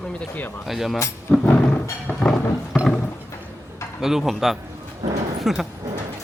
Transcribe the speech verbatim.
ไม่มีตะเกียบอ่ะเยอะมั้ยแล้วดูผมตัก